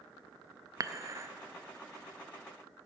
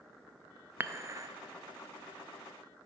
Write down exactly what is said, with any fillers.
(no speech)